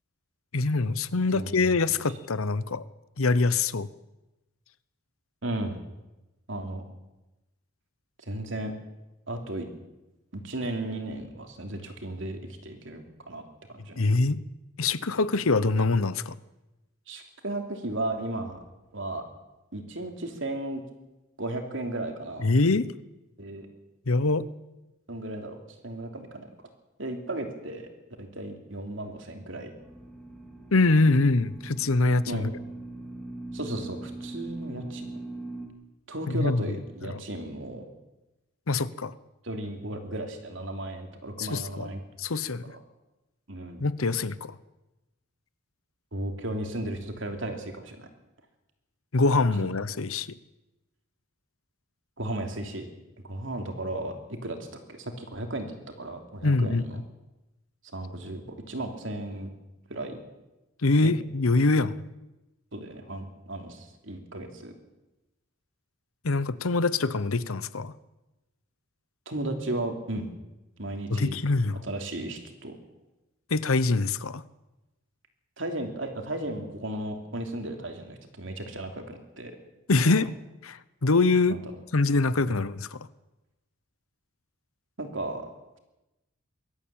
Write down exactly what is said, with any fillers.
え、でも、そんだけうん。安かったらなんか、やりやすそう。うん。あの、全然、あといちねん、にねんは全然貯金で生きていけるかなって感じ。えーえ、宿泊費はどんなもんなんですか？宿泊費は今はいちにちせんごひゃくえんぐらいかえな。ーで、やば。どんぐらいだろう。せんごひゃくえんもいかないのか。で、いっかげつでだいたいよんまんごせん円くらい。うんうんうん。普通の家賃ぐらい。うん。そうそうそう。普通の家賃。東京だと日本だった家ら。賃もまあそっか。一人暮らしでななまん円とか6万円、そうっすか。7万円そうっすよね。とか。うん。もっと安いんか。東京に住んでる人と比べたら安いかもしれない。ご飯も安いし。ご飯も安いし、ご飯だから、いくらっつったっけ？さっきごひゃくえんって言ったから、500うんうん。円、さん、ごじゅうご、いちまんごせん円くらいえで、ー余裕やん。そうだよね。あの、あのいっかげつ。え、なんか友達とかもできたんすか？友達は、うん、毎できるんや。日新しい人と、え、タイ人っすか？タイ人、タイタイ人もここの、ここに住んでるタイ人の人とめちゃくちゃ仲良くなって、えあの、どういうなんだろ感じで仲良くなるんですか？う。なんか、